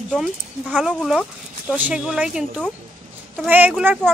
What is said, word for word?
একদম ভালোগুলো, তো সেগুলাই কিন্তু। তো ভাই এগুলার